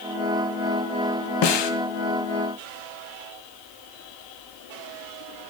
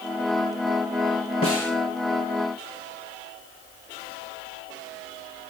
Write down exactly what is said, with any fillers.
(no speech)